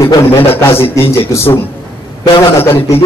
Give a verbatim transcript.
Nilikuwa nimeenda kazi nje Kisumu. Gavana akanipigia